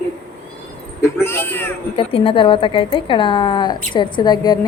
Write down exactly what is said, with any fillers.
ఇక తిన్న తర్వాత అయితే ఇక్కడ చర్చ్ దగ్గరనే